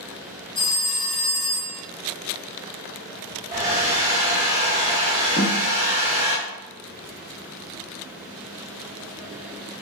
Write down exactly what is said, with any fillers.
(no speech)